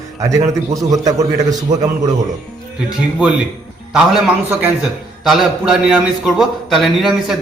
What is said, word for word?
আর যেখানে তুই পশু হত্যা করবি এটাকে শুভ কেমন করে হলো? তুই ঠিক বললি, তাহলে মাংস ক্যান্সেল, তাহলে পুরা নিরামিষ করবো। তাহলে নিরামিষের